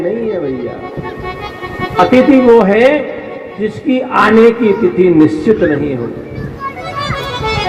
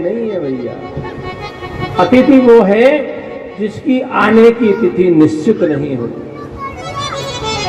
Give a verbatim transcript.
नहीं है भैया। अतिथि वो है जिसकी आने की तिथि निश्चित नहीं होती।